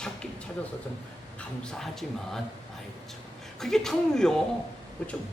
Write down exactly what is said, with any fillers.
찾기를 찾아서 좀 감사하지만 아이고 참 그게 탕후요. 그렇죠?